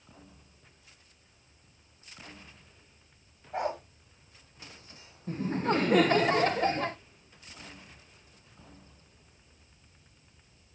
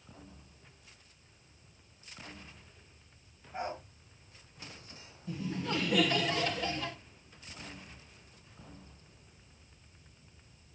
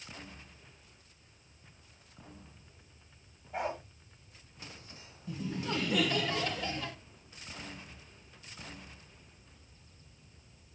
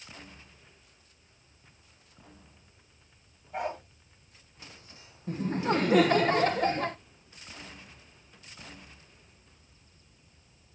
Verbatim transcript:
(no speech)